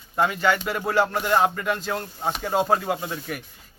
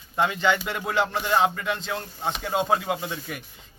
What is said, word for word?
তো আমি জাহিদ ভাইরে বলে আপনাদের আপডেট আনছি এবং আজকে একটা অফার দিব আপনাদেরকে।